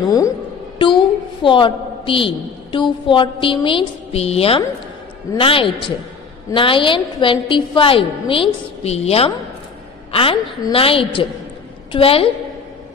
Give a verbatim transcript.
two forty. two forty means P M. Night. nine twenty-five means P M and night. twelve